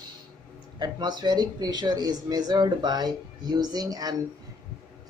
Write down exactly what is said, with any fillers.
Atmospheric pressure is measured by using an